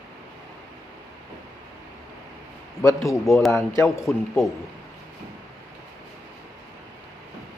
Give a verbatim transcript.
วัตถุโบราณเจ้าคุณปู่